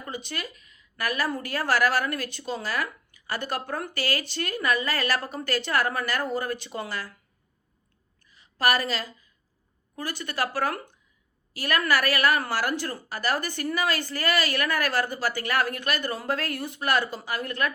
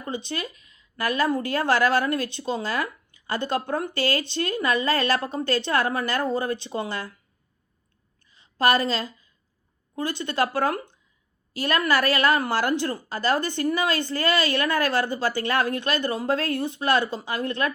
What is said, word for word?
குளிச்சு நல்லா முடியை வர வரன்னு வச்சுக்கோங்க. அதுக்கப்புறம் தேய்ச்சி நல்லா எல்லா பக்கம் தேய்ச்சி அரை மணி நேரம் ஊற வச்சுக்கோங்க. பாருங்கள், குளிச்சதுக்கப்புறம் இளம் நரையெல்லாம் மறைஞ்சிரும். அதாவது சின்ன வயசுலேயே இளநரை வருது பார்த்தீங்களா, அவங்களுக்குலாம் இது ரொம்பவே யூஸ்ஃபுல்லாக இருக்கும். அவங்களுக்குலாம்